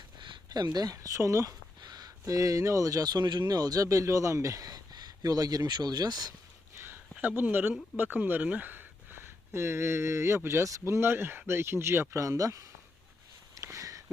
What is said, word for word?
hem de sonu e, ne olacağı, sonucun ne olacağı belli olan bir yola girmiş olacağız. Ha, bunların bakımlarını e, yapacağız. Bunlar da ikinci yaprağında.